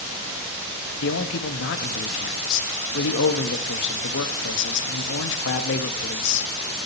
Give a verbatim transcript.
The only people not in blue caps were the older workers of the workplaces and the orange-clad labor police.